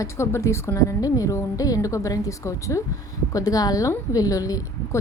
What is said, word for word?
పచ్చి కొబ్బరి తీసుకున్నానండి, మీరు ఉంటే ఎండు కొబ్బరి అని తీసుకోవచ్చు. కొద్దిగా అల్లం, వెల్లుల్లి,